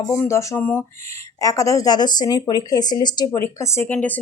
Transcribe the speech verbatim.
নবম দশম একাদশ দ্বাদশ শ্রেণীর পরীক্ষা এসএলএসটি পরীক্ষা সেকেন্ড